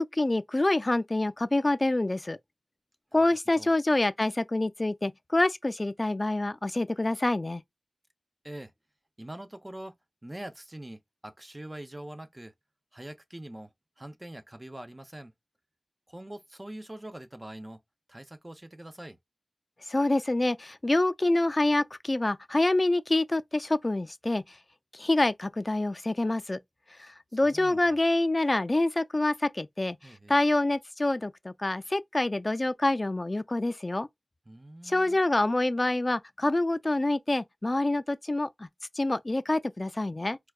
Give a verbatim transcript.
時に黒い斑点やカビが出るんです。こうしたなるほど。症状や対策について詳しく知りたい場合は教えてくださいね。ええ、今のところ根や土に悪臭は異常はなく、葉や茎にも斑点やカビはありません。今後そういう症状が出た場合の対策を教えてください。そうですね。病気の葉や茎は早めに切り取って処分して被害拡大を防げます。土そうなんだ。壌が原因なら連作は避けて、ええ、太陽熱消毒とか石灰で土壌改良も有効ですよ。うーん。症状が重い場合は株ごと抜いて周りの土地もあ土も入れ替えてくださいね。